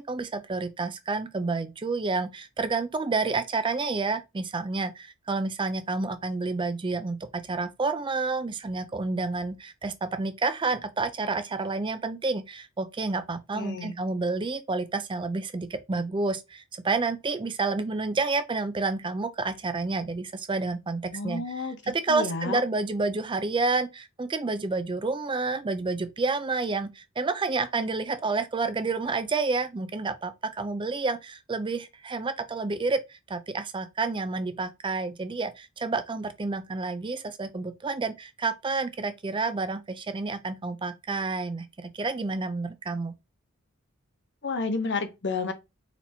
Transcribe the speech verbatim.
kamu bisa prioritaskan ke baju yang tergantung dari acaranya ya. Misalnya, kalau misalnya kamu akan beli baju yang untuk acara formal, misalnya ke undangan pesta pernikahan atau acara-acara lainnya yang penting. Oke, nggak apa-apa mungkin Oke. kamu beli kualitas yang lebih sedikit bagus, supaya nanti bisa lebih menunjang ya penampilan kamu ke acaranya, jadi sesuai dengan konteksnya. Oh, Tapi gitu kalau ya? sekedar baju-baju harian, mungkin baju-baju rumah, baju-baju piyama yang memang hanya akan dilihat oleh keluarga di rumah aja ya, mungkin nggak apa-apa kamu beli yang lebih hemat atau lebih irit, tapi asalkan nyaman dipakai. Jadi ya coba kamu pertimbangkan lagi sesuai kebutuhan dan kapan kira-kira barang fashion ini akan kamu pakai. Nah, kira-kira gimana menurut kamu? Wah, ini menarik banget.